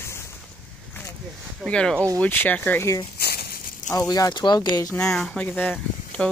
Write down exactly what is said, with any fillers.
We got an old wood shack right here. Oh, we got a twelve gauge now. Look at that.